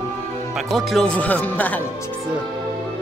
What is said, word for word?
Par contre, là, on voit mal, check ça.